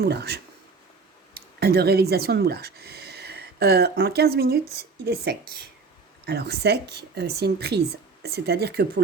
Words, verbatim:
moulage, de réalisation de moulage. Euh, en quinze minutes, il est sec. Alors sec, euh, c'est une prise, c'est-à-dire que pour